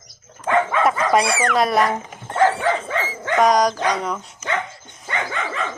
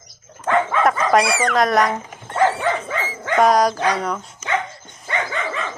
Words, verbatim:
takpan ko na lang pag ano